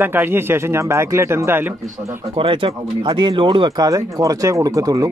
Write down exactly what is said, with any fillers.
എല്ലാം കഴിഞ്ഞ ശേഷം ഞാൻ ബാക്കിലായിട്ട് എന്തായാലും കുറേശ്ശെ അധികം ലോഡ് വെക്കാതെ കുറച്ചേ കൊടുക്കത്തുള്ളൂ.